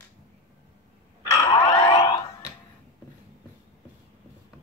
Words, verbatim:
(no speech)